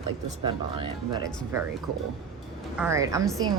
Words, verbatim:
like to spend on it, but it's very cool. All right, I'm seeing